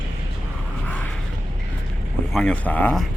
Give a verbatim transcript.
우리 황여사